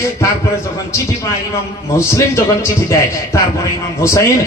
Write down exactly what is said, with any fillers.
তারপরে যখন চিঠি পায় ইমাম মুসলিম যখন চিঠি দেয় তারপরে ইমাম হুসাইন